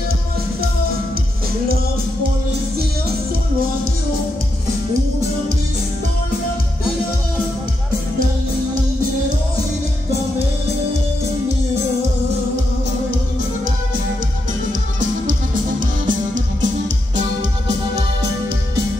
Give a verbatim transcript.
La policía solo halló una pistola tirada del dinero y de Camelia.